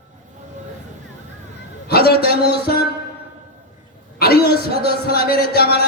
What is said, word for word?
হযরত মূসা আলাইহিস সালামের জামানা